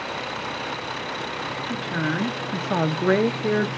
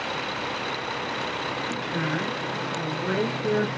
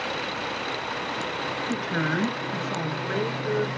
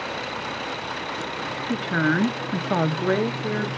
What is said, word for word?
to turn. I saw a gray hair